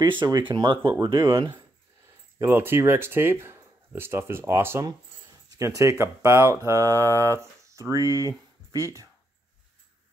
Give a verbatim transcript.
piece so we can mark what we're doing. Get a little T-Rex tape. This stuff is awesome. It's going to take about uh, three feet